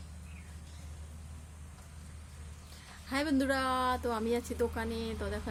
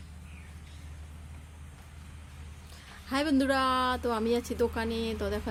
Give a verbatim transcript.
High বন্ধুরা, তো আমি আছি দোকানে। তো দেখো